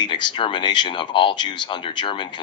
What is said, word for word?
extermination of all Jews under German